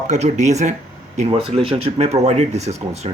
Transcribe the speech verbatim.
आपका जो डेज है इनवर्स रिलेशनशिप में प्रोवाइडेड दिस इज कांस्टेंट।